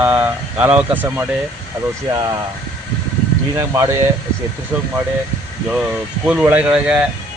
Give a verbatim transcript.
ಕಾಲಾವಕಾಶ ಮಾಡಿ ಅದು ಕ್ಲೀನಾಗಿ ಮಾಡಿ ಎತ್ತರಿಸೋಗಿ ಮಾಡಿ ಸ್ಕೂಲ್ ಒಳಗಡೆ